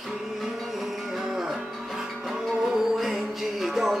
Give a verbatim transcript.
Oh, Angie, don't